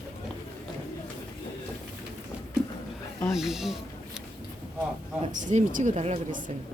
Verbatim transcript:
아 이거 아, 아. 선생님이 찍어달라 그랬어요.